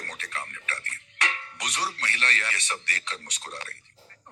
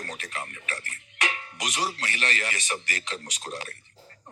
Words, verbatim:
मोटे काम निपटा दिए। बुजुर्ग महिला यह सब देखकर मुस्कुरा रही थी।